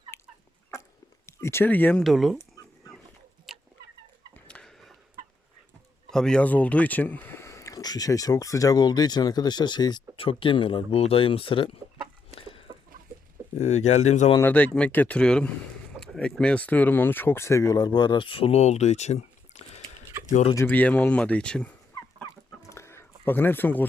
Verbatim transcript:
İçeri yem dolu. Tabi yaz olduğu için, şey çok sıcak olduğu için arkadaşlar şey çok yemiyorlar. Buğdayı, mısırı. Ee, geldiğim zamanlarda ekmek getiriyorum. Ekmeği ıslıyorum, onu çok seviyorlar. Bu ara sulu olduğu için, yorucu bir yem olmadığı için. Bakın hepsinin